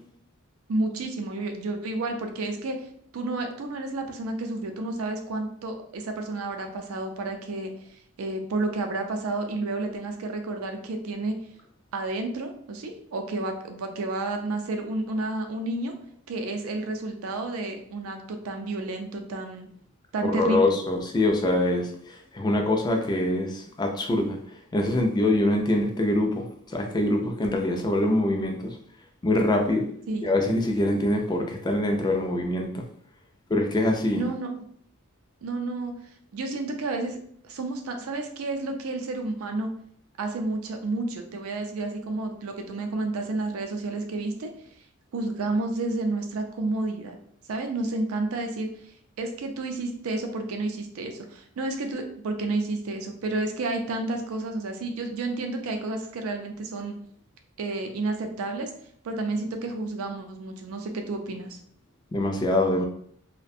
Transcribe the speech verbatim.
Muchísimo, yo, yo igual, porque es que tú no, tú no eres la persona que sufrió, tú no sabes cuánto esa persona habrá pasado para que, eh, por lo que habrá pasado y luego le tengas que recordar que tiene adentro, ¿no? ¿Sí? O que va, va- que va a nacer un, una- un niño que es el resultado de un acto tan violento, tan, tan terrible. Horroroso, sí, o sea, es, es una cosa que es absurda. En ese sentido, yo no entiendo este grupo. Sabes que hay grupos que en realidad se vuelven movimientos muy rápido y a Sí. veces ni siquiera entienden por qué están dentro del movimiento. Pero es que es No, así. no. No, no, yo siento que a veces somos tan, ¿sabes qué es lo que el ser humano hace mucho, mucho? Te voy a decir así como lo que tú me comentaste en las redes sociales que viste, juzgamos desde nuestra comodidad, ¿sabes? Nos encanta decir, es que tú hiciste eso, ¿por qué no hiciste eso? No es que tú, ¿por qué no hiciste eso? Pero es que hay tantas cosas, o sea, sí, yo, yo entiendo que hay cosas que realmente son eh, inaceptables, pero también siento que juzgamos mucho, no sé qué tú opinas. Demasiado, demasiado.